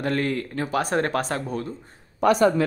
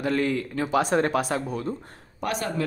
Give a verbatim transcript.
ಅದರಲ್ಲಿ ನೀವು ಪಾಸ್ ಆದರೆ ಪಾಸ್ ಆಗಬಹುದು. ಪಾಸ್ ಆದಮೇಲೆ